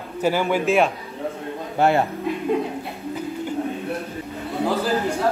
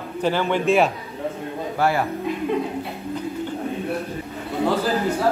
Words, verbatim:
Tengan buen día. Vaya. ¿Conoces mis